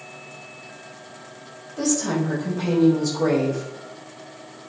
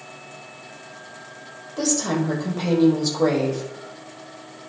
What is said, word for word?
This time her companion was grave.